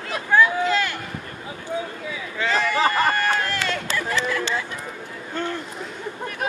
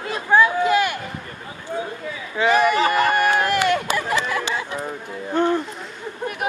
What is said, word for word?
We broke it! I broke it! Yay!